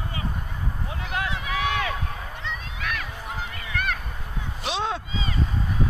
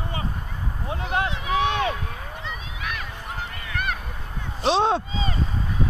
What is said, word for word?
Uh!